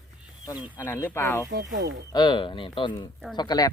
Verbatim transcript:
ต้นอันนั้นหรือเปล่าโกโก้เออนี่ต้นช็อกโกแลต